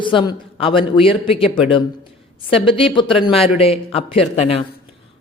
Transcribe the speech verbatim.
ദിവസം അവൻ ഉയർപ്പിക്കപ്പെടും. സെബദീപുത്രന്മാരുടെ അഭ്യർത്ഥന.